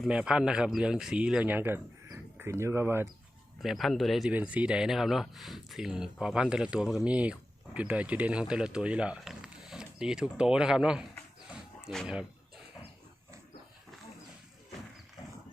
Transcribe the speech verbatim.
แม่พันธุ์นะครับเรื่องสีเรื่องอย่างก็ขึ้นอยู่กับว่าแม่พันธุ์ตัวใดจะเป็นสีใดนะครับเนาะซึ่งพอพันธุ์แต่ละตัวมันก็มีจุดใดจุดเด่นของแต่ละตัวอยู่แล้วดีทุกโตนะครับเนาะนี่ครับ